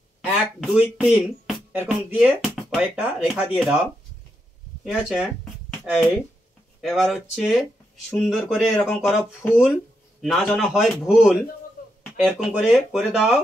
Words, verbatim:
এক দুই তিন এরকম দিয়ে কয়েকটা রেখা দিয়ে দাও, ঠিক আছে। এই এবার হচ্ছে সুন্দর করে এরকম করো ফুল, না যেন হয় ভুল, এরকম করে করে দাও।